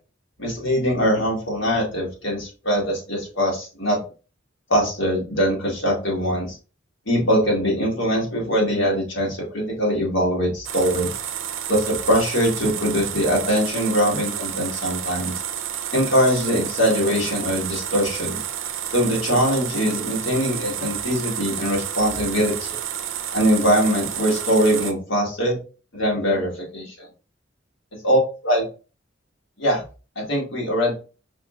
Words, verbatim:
Misleading or harmful narrative can spread as just fast, not faster than constructive ones. People can be influenced before they had the chance to critically evaluate story. Plus the pressure to produce the attention-grabbing content sometimes encourage the exaggeration or distortion. So the challenge is maintaining authenticity and responsibility, an environment where story move faster than verification. It's all like, yeah, I think we already